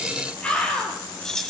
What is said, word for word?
(no speech)